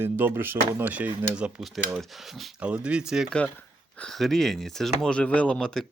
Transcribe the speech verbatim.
Добре, що воно ще й не запустилось. Але дивіться, яка хрень. Це ж може виламати